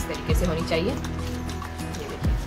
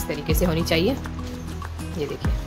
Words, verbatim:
इस तरीके से होनी चाहिए। ये देखिए।